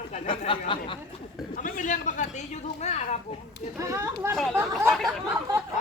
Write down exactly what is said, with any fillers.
ไม่เป็นเรื่องปกติอยู่ทุ่งหน้าครับผม